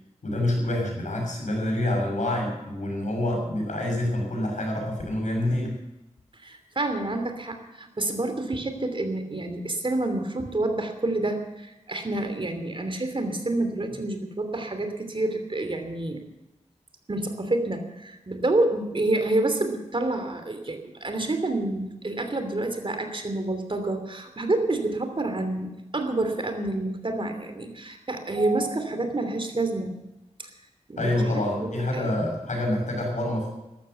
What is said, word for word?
وده مش وحش، بالعكس ده دليل على الوعي وإن هو بيبقى عايز يفهم كل حاجة رغم فكره جاية منين. فعلًا عندك حق، بس برضه في حتّة إن يعني السينما المفروض توضّح كل ده، إحنا يعني أنا شايفة إن السينما دلوقتي مش بتوضّح حاجات كتير يعني من ثقافتنا، بتدو هي هي بس بتطلّع يعني أنا شايفة إن الأغلب دلوقتي بقى أكشن وبلطجة وحاجات مش بتعبّر عن أكبر فئة من المجتمع يعني، لأ هي ماسكة في حاجات ما لهاش لازمة، أيوه مش عارفة طبعًا، دي أنت حاجة حاجة محتاجة حوار مف